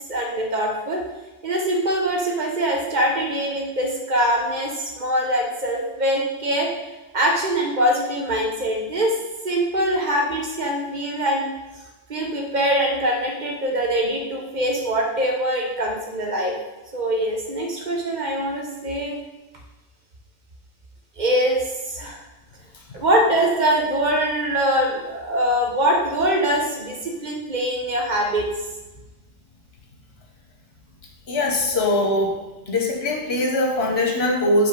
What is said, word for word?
and thoughtful. In the simple words, if I say I started day with this calmness, small and self care, action and positive mindset. These simple habits can feel and feel prepared and connected to the ready to face whatever it comes in the life. So yes, next question I want to say is what does the role uh, uh, what role does discipline play in your habits? Yes, so discipline plays a foundational role